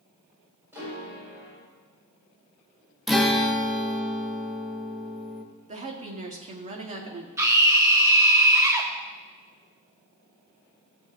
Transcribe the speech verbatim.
The head bee nurse came running up in an